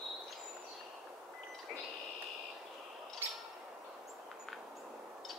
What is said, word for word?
(no speech)